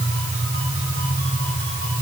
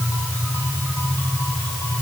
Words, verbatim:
(no speech)